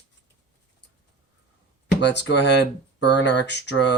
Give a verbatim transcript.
Let's go ahead, burn our extra